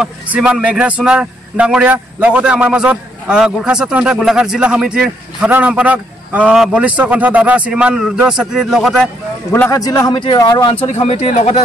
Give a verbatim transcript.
শ্ৰীমান মেঘৰাজ সোণাৰ ডাঙৰীয়া লগতে আমাৰ মাজত গোৰ্খা ছাত্ৰ সন্থা গোলাঘাট জিলা সমিতিৰ সাধাৰণ সম্পাদক বলিষ্ঠ কণ্ঠ দাদা শ্ৰীমান ৰুদ্ৰ চেত্ৰীৰ লগতে গোলাঘাট জিলা সমিতিৰ আৰু আঞ্চলিক সমিতিৰ লগতে